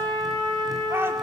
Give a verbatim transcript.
(no speech)